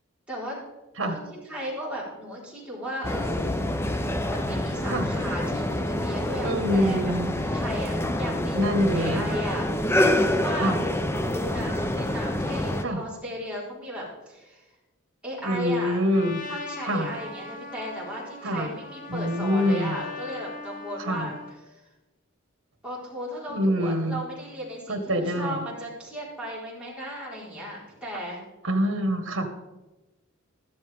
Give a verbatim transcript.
แต่ว่าที่ค่ะที่ไทยก็แบบหนูก็คิดอยู่ว่าเออมันไม่มีสาขาที่หนูจะเรียนด้วยอะแต่ที่ไทยอ่ะอยากเรียน นั่น เอ ไอ อ่ะเพราะว่า ค่ะ อ่ะหนูเรียนต่างประเทศที่ออสเตรเลียเขามีแบบ เอ ไอ อือ่ะมภาควิชา ค่ะ เอ ไอ อย่างเงี้ยนะพี่แตนแต่ว่าที่ไทค่ะ ยไม่มี อื เปิดสอนเลยม อ่ะก็เลยแบบกังวลค่ว่าะ ปอโทถ้าเราอือยู่อ่ะถ้าเราไม่ได้เรียนในเข้าสิ่งใจที่เราชได้ อบมันจะเครียดไปไหมไหมหน้าอะไรอย่างเงี้ยพี่แต่ อ่า ค่ะ